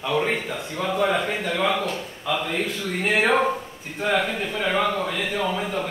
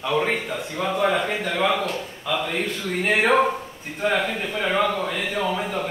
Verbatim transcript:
ahorristas. Si va toda la gente al banco a pedir su dinero, si toda la gente fuera al banco en este momento a